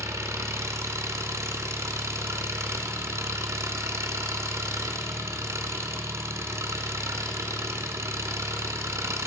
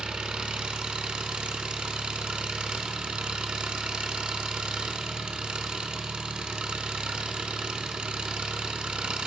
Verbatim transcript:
(no speech)